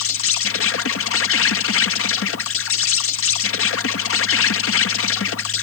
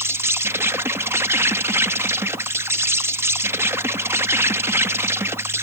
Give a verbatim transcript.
(no speech)